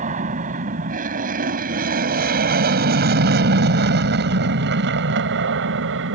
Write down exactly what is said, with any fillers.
(no speech)